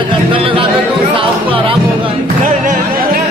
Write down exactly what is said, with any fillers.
लगा दो तो साफ को आराम होगा।